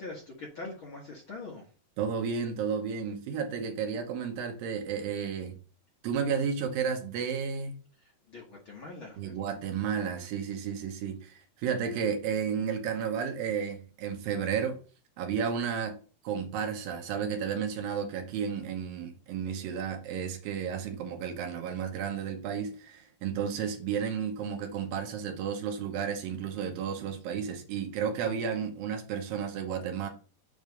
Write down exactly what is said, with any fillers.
Gracias, ¿tú qué tal? ¿Cómo has estado? Todo bien, todo bien. Fíjate que quería comentarte, eh, eh, tú me habías dicho que eras de, De Guatemala. de Guatemala, sí, sí, sí, sí, sí. Fíjate que en el carnaval, eh, en febrero, había una comparsa, sabes que te había mencionado que aquí en, en, en mi ciudad es que hacen como que el carnaval más grande del país. Entonces vienen como que comparsas de todos los lugares, incluso de todos los países. Y creo que habían unas personas de Guatemala.